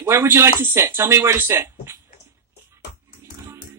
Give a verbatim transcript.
Where would you like to sit? Tell me where to sit.